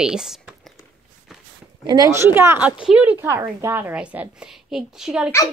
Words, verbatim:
base. And then she got a cutie cat, or got her, I said. She got a cutie